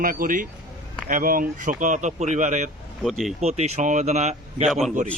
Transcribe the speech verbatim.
কামনা করি এবং শোকাহত পরিবারের প্রতি প্রতি সমবেদনা জ্ঞাপন করি।